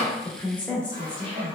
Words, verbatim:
The princess was ahead.